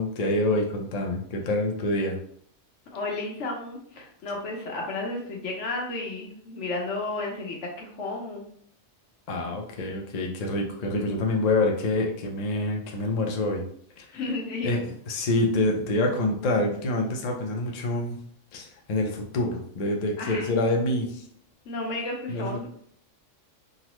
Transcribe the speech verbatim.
¿Te ha ido hoy? Contame, ¿qué tal en tu día? Hola, Isaú. No, pues apenas estoy llegando y mirando enseguida Quejón. Ah, ok, ok, qué rico, qué rico. Yo también voy a ver qué, qué me, qué me almuerzo hoy. Sí. Eh, sí, te, te iba a contar, últimamente estaba pensando mucho en el futuro, de, de qué será de mí No me digas que en el estamos, futuro.